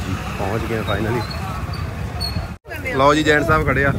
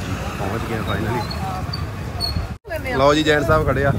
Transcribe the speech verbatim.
पहुंच गए फाइनली। लो जी जैन साहब खड़े आ